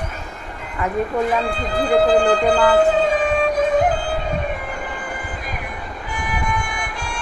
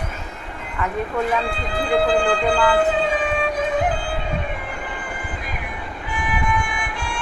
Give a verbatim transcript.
আজকে করলাম ঝিরঝিরে করে লোটে মাছ।